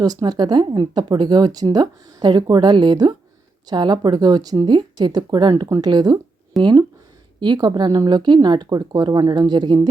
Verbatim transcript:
చూస్తున్నారు కదా ఎంత పొడిగా వచ్చిందో, తడి కూడా లేదు, చాలా పొడిగా వచ్చింది, చేతికి కూడా అంటుకుంటలేదు. నేను ఈ కొబ్బరి అన్నంలోకి నాటుకోడి కూర వండడం జరిగింది.